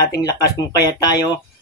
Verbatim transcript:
ating lakas kung kaya tayo